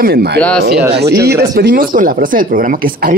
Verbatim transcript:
Mario. Gracias. Y despedimos gracias. con la frase del programa, que es